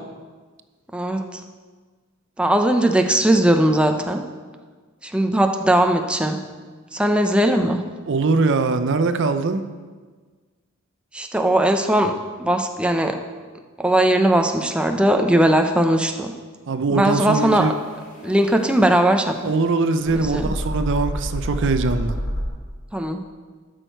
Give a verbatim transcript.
Evet. Ben az önce Dexter izliyordum zaten. Şimdi hatta devam edeceğim. Senle izleyelim mi? Olur ya. Nerede kaldın? İşte o en son bas yani olay yerini basmışlardı. Güveler falan uçtu. Abi Ben o oradan zaman sana sonraki... link atayım, beraber şey yapalım. Olur olur izleyelim. İzleyelim. Oradan sonra devam kısmı çok heyecanlı. Tamam.